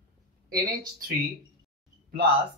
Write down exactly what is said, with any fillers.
N H three plus